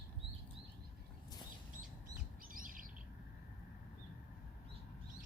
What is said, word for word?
(no speech)